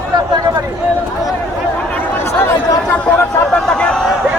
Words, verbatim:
সাবধান থাকে।